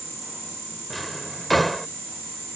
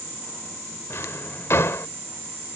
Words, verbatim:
(no speech)